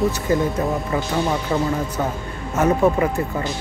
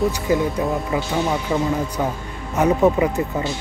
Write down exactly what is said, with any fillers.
कूच केले तेव्हा प्रथम आक्रमणाचा अल्प प्रतिकार